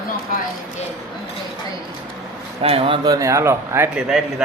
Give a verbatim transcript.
કાંઈ વાંધો નહીં, હાલો આટલી આટલી